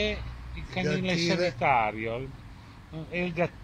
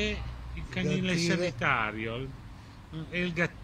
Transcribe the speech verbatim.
Il canile sanitario e il gattino.